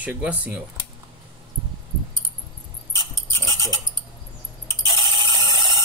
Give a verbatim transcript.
Chegou assim, ó. Aqui, ó.